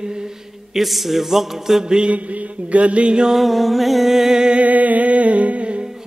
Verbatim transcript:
इस वक्त भी गलियों में